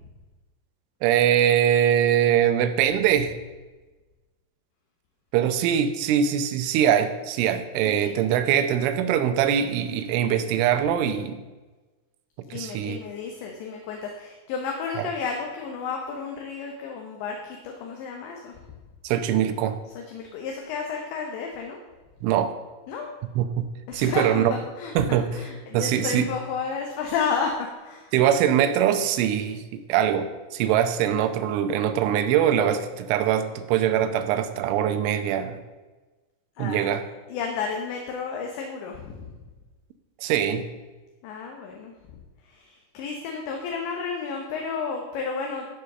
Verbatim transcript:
Eh, depende, pero sí, sí, sí, sí, sí hay, sí hay. Eh, tendrá que, tendrá que preguntar y, y- e investigarlo y porque Y me, y me sí. dices, y me cuentas. Yo me acuerdo que había algo que uno va por un río y que un barquito, ¿cómo se llama eso? Xochimilco, Xochimilco. Y eso queda cerca del D F, ¿no? no. ¿No? Sí, pero no. Yo Así, estoy un sí. poco desfasada. Si vas en metros, sí, algo. Si vas en otro, en otro medio, la verdad es que te tardas, te puedes llegar a tardar hasta hora y media en Ah, llegar. y andar en metro es seguro. Sí. Ah, bueno. Cristian, me tengo que ir a una reunión, pero, pero bueno,